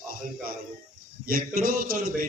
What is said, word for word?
అహంకారము ఎక్కడో చోటు బయట